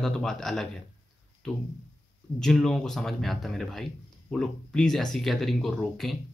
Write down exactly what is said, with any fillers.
तो बात अलग है। तो जिन लोगों को समझ में आता है मेरे भाई, वो लोग प्लीज़ ऐसी गैदरिंग को रोकें।